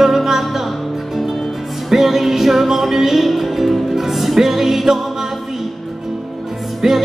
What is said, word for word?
Le matin, Sibérie, je m'ennuie, Sibérie dans ma vie, Sibérie.